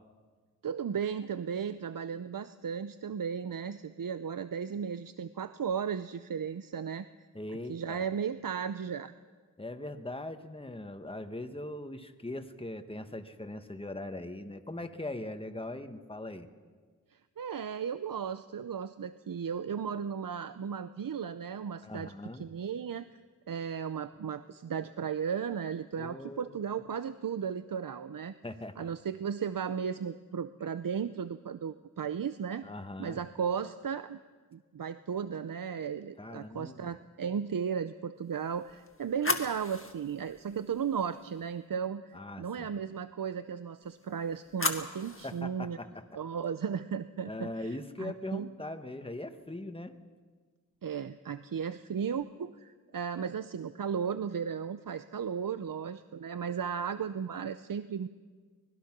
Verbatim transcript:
Tudo bem também, trabalhando bastante também, né? Você vê agora dez e meia, a gente tem quatro horas de diferença, né? Aqui já é Eita, meio tarde já. é verdade, né? Às vezes eu esqueço que tem essa diferença de horário aí, né? Como é que é aí? É legal aí? Me fala aí. É, eu gosto, eu gosto daqui. Eu, eu moro numa, numa vila, né? Uma cidade Aham. pequenininha, é uma, uma cidade praiana, é litoral. Aqui em Pô. Portugal quase tudo é litoral, né? A não ser que você vá mesmo para dentro do, pa- do país, né? Mas a Aham. costa vai toda, né? A Caramba. costa é inteira de Portugal. É bem legal, assim. É, só que eu estou no norte, né? Então Ah, não é a sim. mesma coisa que as nossas praias com água quentinha, gostosa, né? É isso que eu ia Aqui perguntar mesmo. Aí é frio, né? é, aqui é frio, ah, mas assim, no calor, no verão faz calor, lógico, né? Mas a água do mar é sempre